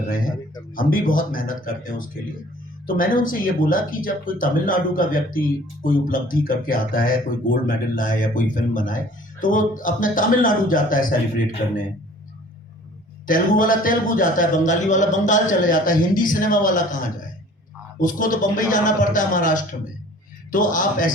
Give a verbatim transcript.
रहे हैं, हम भी बहुत मेहनत करते हैं उसके लिए। तो मैंने उनसे ये बोला कि जब कोई तमिलनाडु का व्यक्ति कोई उपलब्धि करके आता है, कोई गोल्ड मेडल लाए या कोई फिल्म बनाए, तो वो अपने तमिलनाडु जाता है सेलिब्रेट करने, तेलुगु वाला तेलुगु जाता है, बंगाली वाला बंगाल चले जाता है, हिंदी सिनेमा वाला कहाँ जाए, उसको तो बम्बई जाना पड़ता है महाराष्ट्र में। तो आप